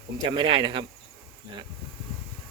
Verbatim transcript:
ผมจำไม่ได้นะครับนะ